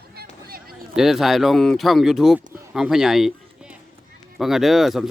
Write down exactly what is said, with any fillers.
เดี๋ยวจะถ่ายลงช่อง ยูทูบ ของพ่อใหญ่บังกะเด้อสม